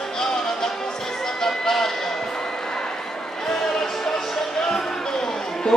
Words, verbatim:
Senhora da Conceição da Praia. Ela está chegando.